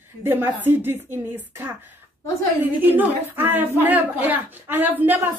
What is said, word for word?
his the Mercedes car. in his car. That's why you, you know, I have never, yeah, I have never